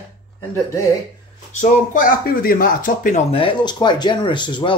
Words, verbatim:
end of the day. So I'm quite happy with the amount of topping on there. It looks quite generous as well.